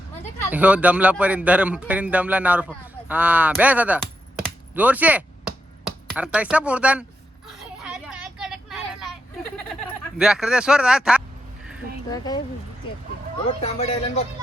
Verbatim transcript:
हो दमला पर्यंत धरम पर्यंत दमला नावर हा बेस आता जोरशे अरे तैसा पोरदान द्या कर द्या स्वर था